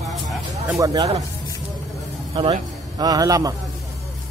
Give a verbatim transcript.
Em mượn vé cái nào? Hai mấy? À hai mươi lăm à?